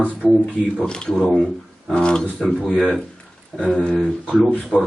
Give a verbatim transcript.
spółki, pod którą występuje klub sportowy.